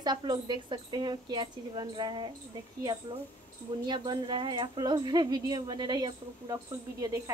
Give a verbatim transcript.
आप लोग देख सकते हैं क्या चीज़ बन रहा है। देखिए आप लोग, बुनिया बन रहा है। आप लोग मेरे वीडियो में बने रहिए, आप लोग पूरा फुल वीडियो देखा